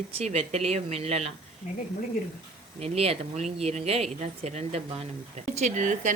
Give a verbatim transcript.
வச்சு வெத்தலையோ மெல்லலாம். மெல்லி அதை முழுங்கிருங்க. இதுதான் சிறந்த பானம். இப்போ